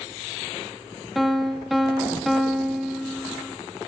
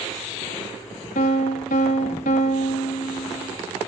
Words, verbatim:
(no speech)